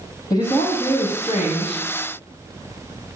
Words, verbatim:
It is all very strange.